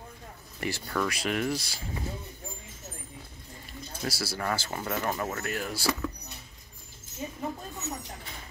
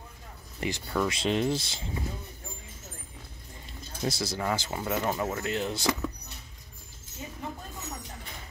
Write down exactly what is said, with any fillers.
These purses. This is a nice one, but I don't know what it is.